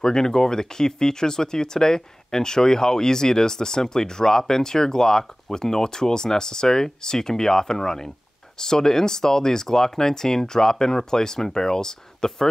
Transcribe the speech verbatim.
We're going to go over the key features with you today and show you how easy it is to simply drop into your Glock with no tools necessary so you can be off and running. So to install these Glock nineteen drop-in replacement barrels, the first